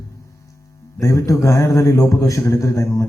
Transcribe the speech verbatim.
ದಯವಿಟ್ಟು ಗಾಯನದಲ್ಲಿ ಲೋಪದೋಷಗಳಿದ್ರೆ